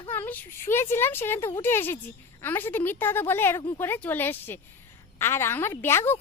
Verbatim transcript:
আমি শুয়েছিলাম, সেখান থেকে উঠে এসেছি, আমার সাথে মিথ্যা কথা বলে এরকম করে চলে এসছে। আর আমার ব্যাগও